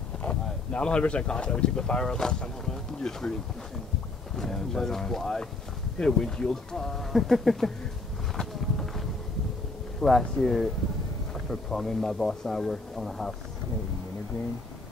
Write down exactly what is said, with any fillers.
Alright. No, I'm one hundred percent confident we took the fire out last time. You just really yeah, let it fly. Hit a windshield. Last year, for plumbing, my boss and I worked on a house in Wintergreen.